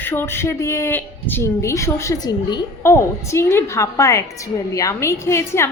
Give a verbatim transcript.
সর্ষে দিয়ে চিংড়ি, সর্ষে চিংড়ি। ও চিংড়ি ভাপা, অ্যাকচুয়ালি আমি খেয়েছি।